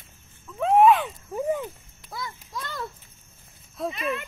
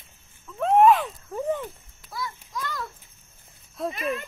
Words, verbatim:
Okay.